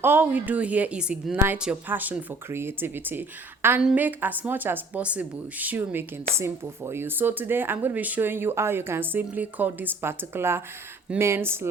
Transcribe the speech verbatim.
All we do here is ignite your passion for creativity and make as much as possible shoemaking simple for you. So today I'm going to be showing you how you can simply cut this particular men's